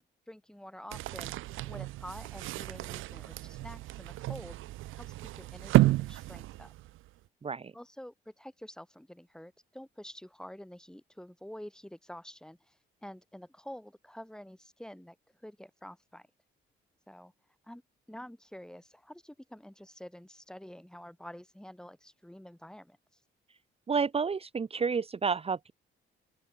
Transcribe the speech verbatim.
Drinking water often when it's hot and eating rich snacks in the cold helps keep your energy and strength up. Right. Also, protect yourself from getting hurt. Don't push too hard in the heat to avoid heat exhaustion. And in the cold, cover any skin that could get frostbite. So, um, now I'm curious, how did you become interested in studying how our bodies handle extreme environments? Well, I've always been curious about how